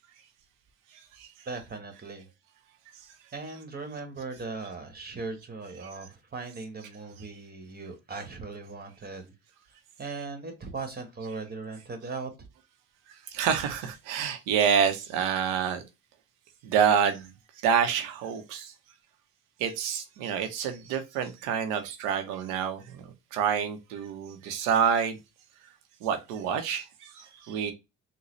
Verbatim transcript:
Definitely. And remember the sheer joy of finding the movie you actually wanted and it wasn't already rented out. Yes, uh, the dash hopes. It's you know it's a different kind of struggle now. You know, trying to decide what to watch. We